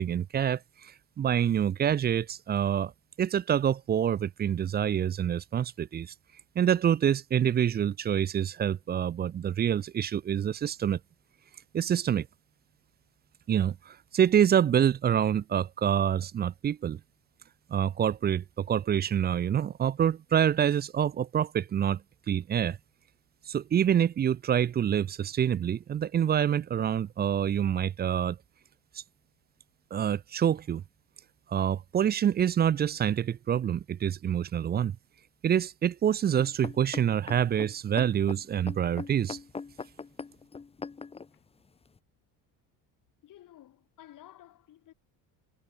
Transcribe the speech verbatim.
in cab, buying new gadgets. Uh, it's a tug of war between desires and responsibilities. And the truth is, individual choices help, uh, but the real issue is the systemic. Is systemic. You know, cities are built around uh, cars, not people. Uh, corporate a corporation, uh, you know, uh, pro- prioritizes of a profit, not clean air. So even if you try to live sustainably, and the environment around uh, you might uh, uh, choke you. Uh, pollution is not just scientific problem; it is emotional one. It is it forces us to question our habits, values, and priorities. You know, a lot of people